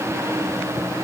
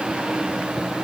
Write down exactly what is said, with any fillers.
(no speech)